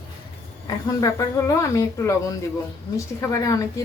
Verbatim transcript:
এখন ব্যাপার হলো আমি একটু লবণ দিব। মিষ্টি খাবারে অনেকে